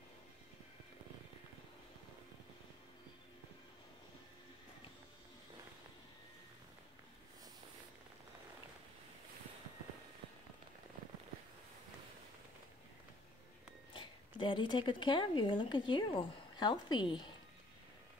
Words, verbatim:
Daddy take good care of you. Look at you, healthy.